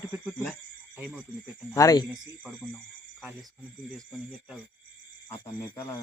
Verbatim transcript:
Time అవుతుంది, పెట్టండి పడుకుందాం. కాలు వేసుకొని తీసుకొని చెప్తాడు అతన్ని